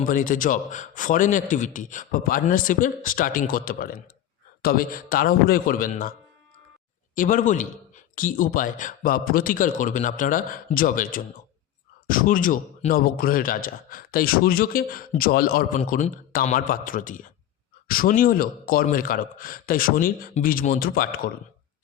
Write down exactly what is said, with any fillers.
কোম্পানিতে job, foreign activity বা পার্টনারশিপের starting করতে পারেন। তবে তাড়াহুড়োই করবেন না। এবার বলি কি উপায় বা প্রতিকার করবেন আপনারা জবের জন্য। সূর্য নবগ্রহের রাজা, তাই সূর্যকে জল অর্পণ করুন তামার পাত্র দিয়ে। শনি হলো কর্মের কারক, তাই শনির বীজ মন্ত্র পাঠ করুন।